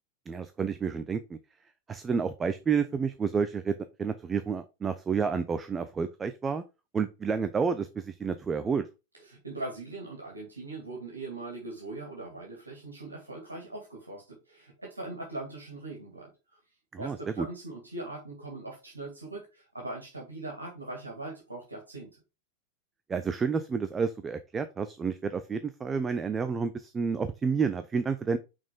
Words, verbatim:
Ja, das konnte ich mir schon denken. Hast du denn auch Beispiele für mich, wo solche Rena Renaturierung nach Sojaanbau schon erfolgreich war? Und wie lange dauert es, bis sich die Natur erholt? In Brasilien und Argentinien wurden ehemalige Soja- oder Weideflächen schon erfolgreich aufgeforstet, etwa im atlantischen Regenwald. Ah, Erste sehr gut. Pflanzen- und Tierarten kommen oft schnell zurück, aber ein stabiler, artenreicher Wald braucht Jahrzehnte. Ja, also schön, dass du mir das alles so erklärt hast und ich werde auf jeden Fall meine Ernährung noch ein bisschen optimieren. Hab vielen Dank für dein